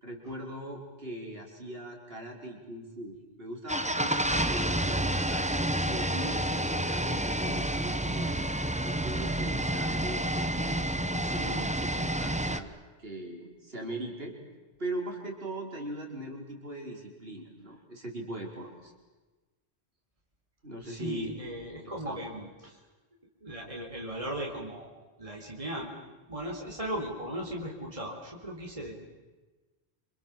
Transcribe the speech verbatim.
recuerdo que hacía karate y kung fu. Me gustaba bastante practicar este tipo de deportes porque eran entretenidos y creo que se hace sin mucha circunstancia que se amerite, pero más que todo te ayuda a tener un tipo de disciplina, ¿no? Ese tipo de deportes. No sé si Sí, eh, es te como gustaba. que mm, la- el, el valor de como la disciplina, bueno, es, es algo que por lo menos siempre he escuchado. Yo creo que hice